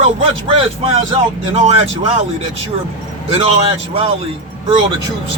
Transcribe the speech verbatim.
Bro, once Reg finds out in all actuality that you're, in all actuality, Earl the Truth